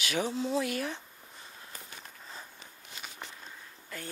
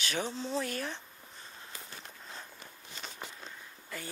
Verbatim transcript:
Zo mooi, hè?